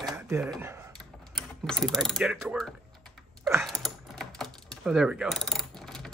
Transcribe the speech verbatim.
That did it. Let me see if I can get it to work. Oh, there we go.